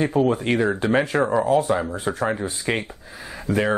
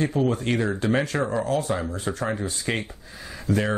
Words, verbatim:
People with either dementia or Alzheimer's are trying to escape their